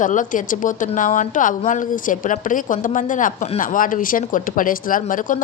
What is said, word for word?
త్వరలో తీర్చబోతున్నాం అంటూ అభిమానులకు చెప్పినప్పటికీ కొంతమంది వాటి విషయాన్ని కొట్టిపడేస్తున్నారు. మరికొంత